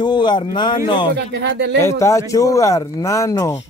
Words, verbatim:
Sugar, nano. Está Sugar, nano.